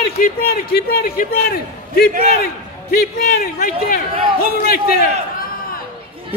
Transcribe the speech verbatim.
Keep running, keep running, keep running, keep running, keep running, right there. Hold it right there.